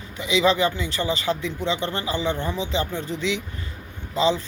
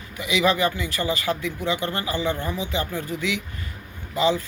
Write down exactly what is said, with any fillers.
তো এইভাবে আপনি ইনশাল্লাহ সাত দিন পুরা করবেন। আল্লাহর রহমতে আপনার যদি বাল্ব